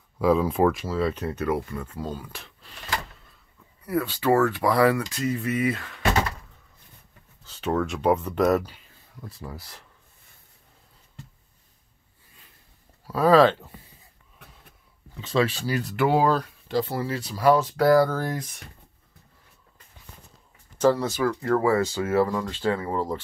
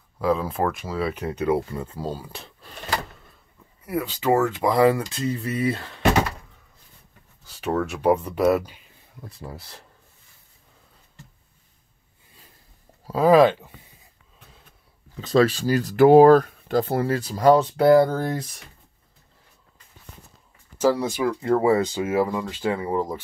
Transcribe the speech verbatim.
that unfortunately I can't get open at the moment. You have storage behind the T V, storage above the bed. That's nice. Alright. Looks like she needs a door. Definitely needs some house batteries. Sending this your way so you have an understanding of what it looks like.